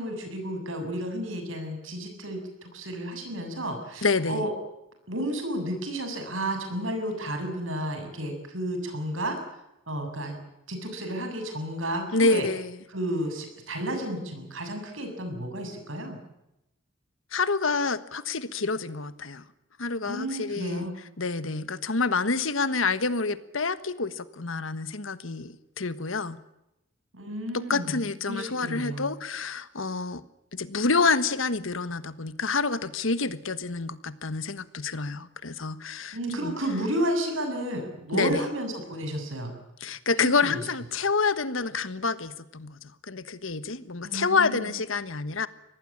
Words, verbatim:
을 줄이고 그러니까 우리가 흔히 얘기하는 디지털 디톡스를 하시면서 네네. 어 몸소 느끼셨어요? '아 정말로 다르구나.' 이렇게 그 전과 어 그러니까 디톡스를 하기 전과 후에 네네. 그 스 달라진 점 가장 크게 있다면 뭐가 있을까요? 하루가 확실히 길어진 것 같아요. 하루가 음 확실히 그래요? 네네. 그러니까 '정말 많은 시간을 알게 모르게 빼앗기고 있었구나.'라는 생각이 들고요. 똑같은 음 일정을 소화를 해도 그러시군요. 어 이제 무료한 시간이 늘어나다 보니까 하루가 더 길게 느껴지는 것 같다는 생각도 들어요. 그래서 음 그럼 좀 그 무료한 시간을 뭘 네네. 하면서 보내셨어요? 그러니까 그걸 항상 음. 채워야 된다는 강박에 있었던 거죠. 근데 그게 이제 뭔가 채워야 되는 음. 시간이 아니라